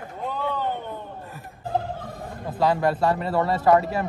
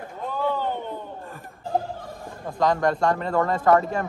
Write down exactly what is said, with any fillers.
असलान बैरसलान मैंने दौड़ना स्टार्ट किया,